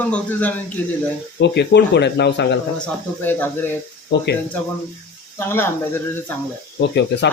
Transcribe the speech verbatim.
भरती जणांनी केलेलं आहे. ओके, कोण कोण आहेत नाव सांगाल का? सातोपे आहेत, आजरे आहेत. ओके, त्यांचा पण चांगला अंदाज चांगला आहे. Okay okay.